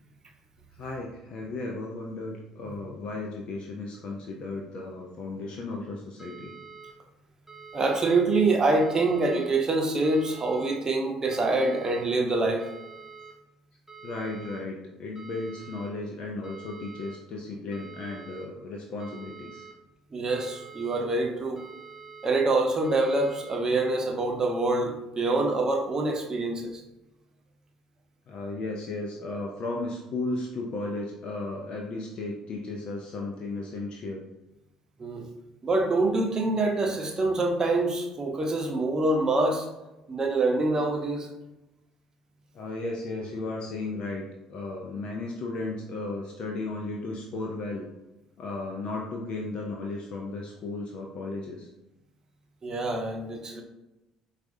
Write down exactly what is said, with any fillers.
Hi, have you ever wondered uh, why education is considered the foundation of the society? Absolutely, I think education shapes how we think, decide, and live the life. Right, right. It builds knowledge and also teaches discipline and uh, responsibilities. Yes, you are very true. And it also develops awareness about the world beyond our own experiences. Uh, yes, yes. Uh, from schools to college, uh, every stage teaches us something essential. Hmm. But don't you think that the system sometimes focuses more on marks than learning nowadays? Uh, yes, yes, you are saying right. Uh, many students uh, study only to score well, uh, not to gain the knowledge from the schools or colleges. Yeah, and it's